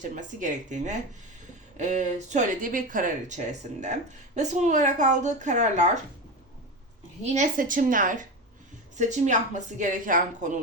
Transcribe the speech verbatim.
geçirmesi gerektiğini e, söylediği bir karar içerisinde. Ve son olarak aldığı kararlar yine seçimler, seçim yapması gereken konular.